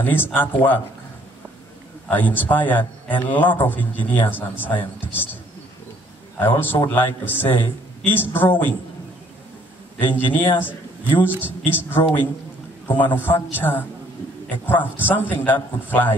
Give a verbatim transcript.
His artwork uh, inspired a lot of engineers and scientists. I also would like to say his drawing. The engineers used his drawing to manufacture a craft, something that could fly.